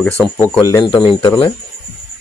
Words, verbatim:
porque está un poco lento mi internet.